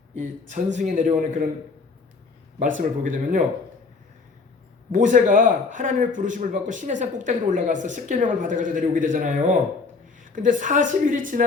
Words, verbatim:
이 전승에 내려오는 그런 말씀을 보게 되면요, 모세가 하나님의 부르심을 받고 시내산 꼭대기로 올라가서 십계명을 받아가지고 내려오게 되잖아요. 근데 사십 일이 지나